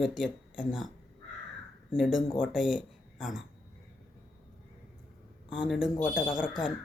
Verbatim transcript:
ജനാധിപത്യം എന്ന നെടുങ്കോട്ടയെ ആണ്. ആ നെടുങ്കോട്ട തകർക്കാൻ